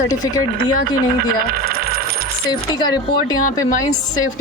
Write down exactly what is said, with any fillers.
Certificate दिया कि नहीं दिया। सेफ्टी का रिपोर्ट यहाँ पे माइंस सेफ्टी